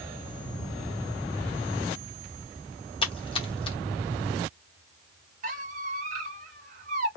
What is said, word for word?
(no speech)